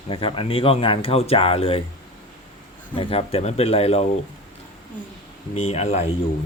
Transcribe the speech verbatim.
นะครับอันนี้ก็งานเข้าจ่าเลยนะครับแต่ไม่เป็นไรเรามีอะไรอยู่